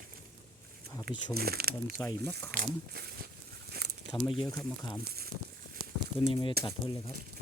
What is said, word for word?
พาไปชมบอนไซมะขามทำไม่เยอะครับมะขามต้นนี้ไม่ได้ตัดต้นเลยครับ